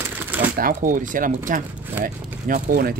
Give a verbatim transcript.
Còn táo khô thì sẽ là một trăm. Đấy, nho khô này thì